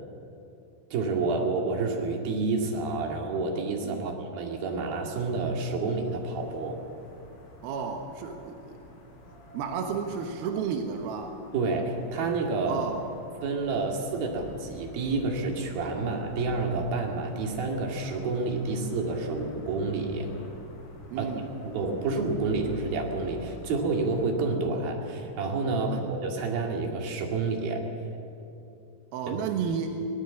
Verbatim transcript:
就是我我我是属于第一次啊，然后我第一次报名了一个马拉松的十公里的跑步。哦，是马拉松是十公里的是吧？对，它那个分了四个等级，第一个是全马，第二个半马，第三个十公里，第四个是五公里。啊，哦，不是五公里就是两公里，最后一个会更短。然后呢，我就参加了一个十公里。哦，那你